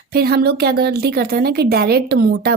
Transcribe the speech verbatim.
फिर हम लोग क्या गलती करते हैं ना कि डायरेक्ट मोटा